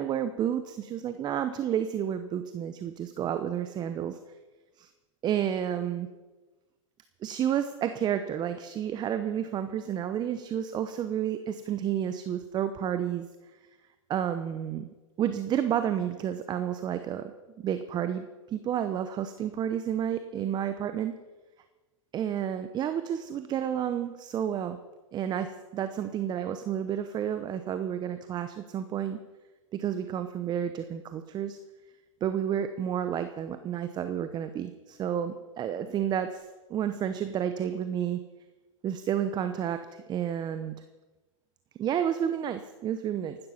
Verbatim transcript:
wear boots, and she was like, nah, I'm too lazy to wear boots, and then she would just go out with her sandals. And she was a character. Like, she had a really fun personality, and she was also really spontaneous. She would throw parties, um, which didn't bother me because I'm also like a big party people. I love hosting parties in my in my apartment, and yeah, we just would get along so well. And I that's something that I was a little bit afraid of. I thought we were gonna clash at some point because we come from very different cultures, but we were more alike than what I thought we were gonna be. So I think that's one friendship that I take with me. We're still in contact, and yeah, it was really nice. It was really nice.